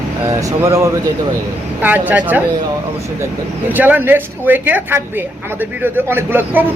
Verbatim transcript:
সময়ের অভাবে যেতে পারি না। আচ্ছা আচ্ছা, অবশ্যই দেখবেন ইনশাআল্লাহ নেক্সট উইকে থাকবে আমাদের ভিডিওতে অনেকগুলো